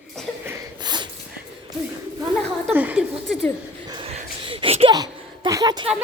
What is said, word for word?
Манайхаа одоо бүгд буцаж. Гэтэ дахиад